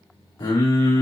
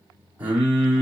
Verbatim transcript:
Hmm.